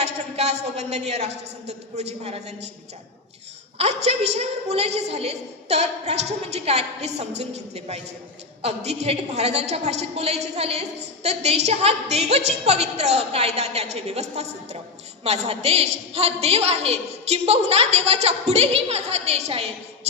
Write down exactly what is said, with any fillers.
राष्ट्रविकास व वंदनीय राष्ट्रसंत तुकडोजी महाराजांचे विचार. आजच्या विषयावर बोलायचे झाले तर राष्ट्र म्हणजे काय हे समजून घेतले पाहिजे. अगदी थेट महाराजांच्या भाषेत बोलायचे झाले तर देश हा देवचित पवित्र, कायदा त्याचे व्यवस्था सूत्र. माझा देश हा देव आहे, किंबहुना देवाच्या पुढेही माझा देश आहे.